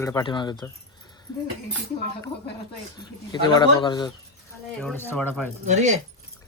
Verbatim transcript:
पाठीमागे तर किती वडापाव करायचा किती वडापाव करायचा एवढंच वडापाव